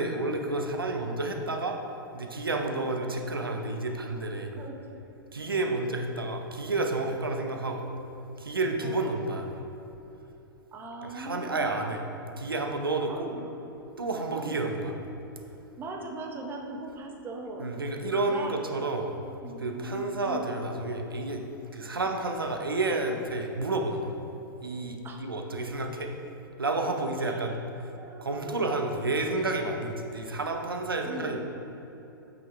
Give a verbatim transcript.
원래 그건 사람이 먼저 했다가 이제 기계 한번 넣어가지고 체크를 하는데 이제 반대래. 기계에 먼저 했다가 기계가 정확할 거라 생각하고 기계를 두 번 넣는다. 아... 사람이 아예 안 해. 기계 한번 넣어놓고 또 한 번 기계 넣는 거야. 맞아 맞아 나 그거 봤어. 응, 그러니까 이런 아... 것처럼 그 판사들 나중에 이게 그 사람 판사가 에이아이한테 물어보는 거야. 이 이거 어떻게 생각해? 라고 하고 이제 약간 검토를 하는 거야. 내 생각이 맞는지 이 사람 판사의 생각이